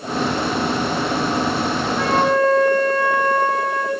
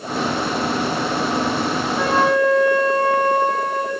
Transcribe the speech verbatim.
(no speech)